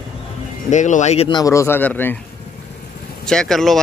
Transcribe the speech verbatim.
देख लो भाई कितना भरोसा कर रहे हैं, चेक कर लो भाई।